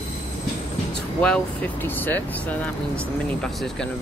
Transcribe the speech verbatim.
twelve fifty-six, so that means the minibus is going to